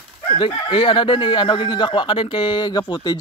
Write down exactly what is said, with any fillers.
Eh ano din eh, ano giging gakwa ka din kay ga footage.